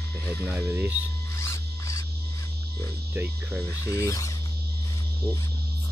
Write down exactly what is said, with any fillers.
We're heading over this. Got a deep crevice here. Oh,